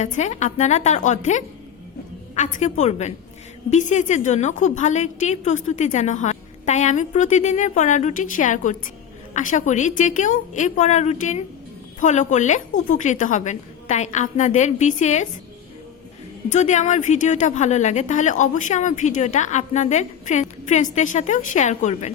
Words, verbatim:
আছে, আপনারা তার অর্ধেক আজকে পড়বেন। বিসিএস এর জন্য খুব ভালো একটি প্রস্তুতি যেন হয়, তাই আমি প্রতিদিনের পড়ার রুটিন শেয়ার করছি। আশা করি যে কেউ এই পড়ার রুটিন ফলো করলে উপকৃত হবেন। তাই আপনাদের বিসিএস যদি আমার ভিডিওটা ভালো লাগে তাহলে অবশ্যই আমার ভিডিওটা আপনাদের ফ্রেন্ডসদের সাথেও শেয়ার করবেন।